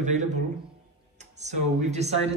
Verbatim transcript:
available. So we've decided